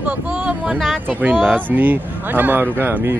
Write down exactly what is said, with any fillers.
तपाईँ नाच्ने आमाहरूका हामी